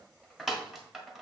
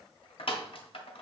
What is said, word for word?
(no speech)